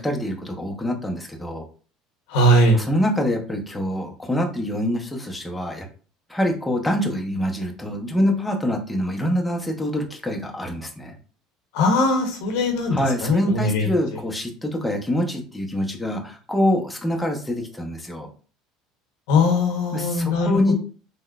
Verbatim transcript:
ふたりでいることが多くなったんですけど、ま、はい。その中でやっぱり今日、こうなってる要因の一つとしては、やっぱりこう男女が入り混じると、自分のパートナーっていうのもいろんな男性と踊る機会があるんですね。ああ、それなんではい、すかね、それに対お願するこういがち。嫉妬とかやきもちっていう気持ちが、こう少なからず出てきたんですよ。で、ああ、そこになるほ